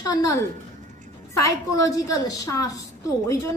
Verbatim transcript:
emotional psychological স্বাস্থ্য, ওই জন্য